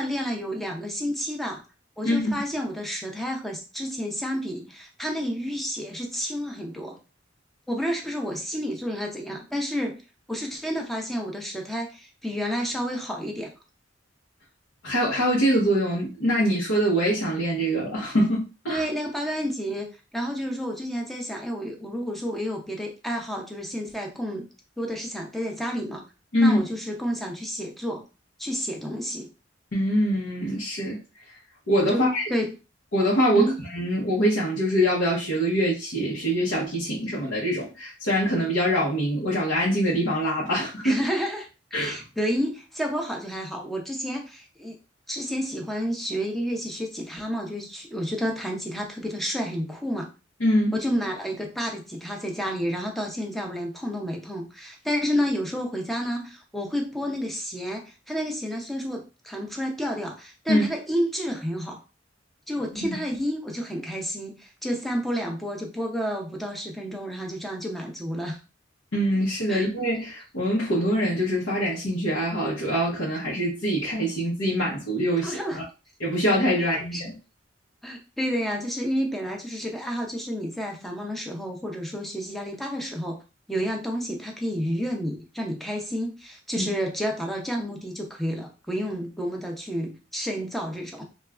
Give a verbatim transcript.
练了有两个星期吧，我就发现我的舌苔和之前相比，它那个淤血是轻了很多。我不知道是不是我心理作用还是怎样，但是我是真的发现我的舌苔比原来稍微好一点。还有还有这个作用，那你说的我也想练这个了。对，那个八段锦，然后就是说我最近还在想，哎，我我如果说我也有别的爱好，就是现在更多的是想待在家里嘛，嗯、那我就是更想去写作，去写东西。嗯，是。我的话，对，我的话，我可能我会想，就是要不要学个乐器，学学小提琴什么的这种，虽然可能比较扰民，我找个安静的地方拉吧。隔音效果好就还好。我之前之前喜欢学一个乐器，学吉他嘛，就我觉得弹吉他特别的帅，很酷嘛。嗯。我就买了一个大的吉他在家里，然后到现在我连碰都没碰。但是呢，有时候回家呢，我会拨那个弦，它那个弦呢，虽然说我弹不出来调调，但是它的音质很好。就我听它的音，我就很开心，就三拨两拨，就拨个五到十分钟，然后就这样就满足了。嗯，是的，因为我们普通人就是发展兴趣爱好，主要可能还是自己开心、自己满足就行了，也不需要太专业。对的呀，就是因为本来就是这个爱好，就是你在繁忙的时候，或者说学习压力大的时候，有一样东西它可以愉悦你，让你开心，就是只要达到这样的目的就可以了，不用多么的去深造这种。